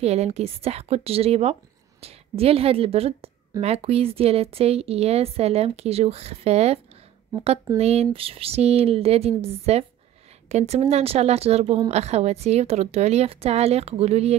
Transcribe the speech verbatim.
فعلا كيستحقوا التجربه ديال هذا البرد مع كويز ديال التاي. يا سلام كيجيو خفاف مقطنين مفشفشين لذاذين بزاف. كنتمنى ان شاء الله تجربوهم اخواتي وتردوا عليا في التعاليق، قولوا لي